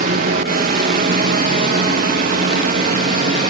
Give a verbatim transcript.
(no speech)